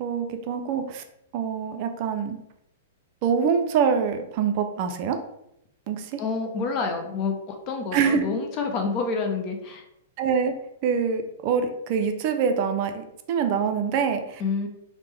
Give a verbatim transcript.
그러기도 하고 어 약간 노홍철 방법 아세요? 혹시? 어 몰라요. 뭐 어떤 거죠? 노홍철 방법이라는 게 예. 그 어리 그 유튜브에도 아마 치면 나오는데 음.